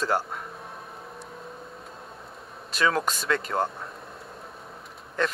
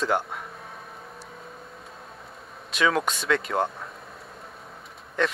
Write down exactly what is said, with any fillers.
ですが、注目すべきは